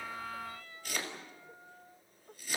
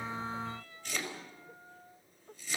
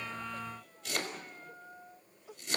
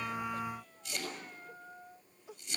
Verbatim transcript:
(no speech)